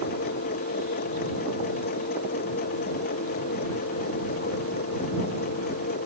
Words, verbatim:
(no speech)